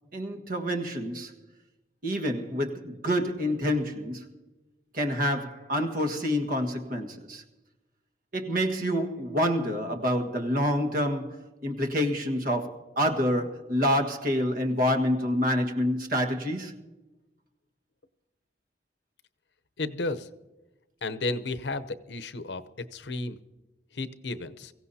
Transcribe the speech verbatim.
Interventions, even with good intentions, can have unforeseen consequences. It makes you wonder about the long term implications of other large scale environmental management strategies. It does. And then we have the issue of extreme heat events.